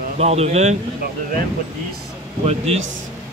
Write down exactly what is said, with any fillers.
Barre de vin. Barre de vin, boîte dix. Boîte dix.